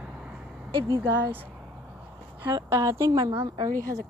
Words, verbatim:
if you guys have, uh, I think my mom already has a